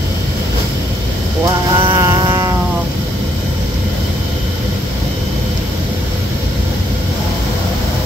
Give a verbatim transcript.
Wow.